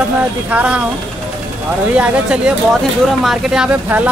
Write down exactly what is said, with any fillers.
मैं दिखा रहा हूँ। और अभी आगे चलिए, बहुत ही दूर है मार्केट यहाँ पे फैला